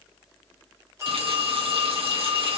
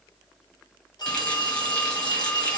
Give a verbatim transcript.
(no speech)